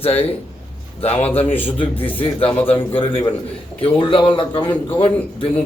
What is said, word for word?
চাই দামাদামি সুযোগ দিছি, দামাদামি করে নেবেন। কেউ উল্টা পাল্টা কমেন্ট করবেন।